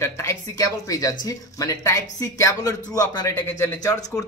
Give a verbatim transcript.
type C কেবল পেয়ে যাচ্ছি, মানে টাইপ সি কেবলের থ্রু আপনারা এটাকে চাইলে চার্জ করতে